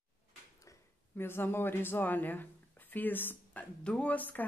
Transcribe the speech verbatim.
Meus amores, olha, fiz duas